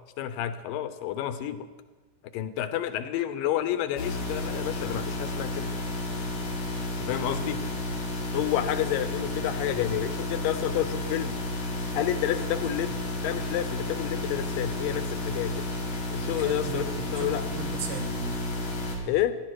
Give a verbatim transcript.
مش تعمل حاجه خلاص، هو ده نصيبك. لكن تعتمد عليه ليه اللي هو ليه ما جاليش كده، لا يا باشا، ده ما فيش حاجه اسمها كده. فاهم قصدي؟ هو حاجه زي ما بيقولوا كده حاجه جانبيه. شفت انت اصلا تقعد تشوف فيلم، هل انت لازم تاكل لب؟ لا مش لازم، انت تاكل لب ده لسان، هي نفس الحكايه كده. الشغل ده اصلا لا ايه؟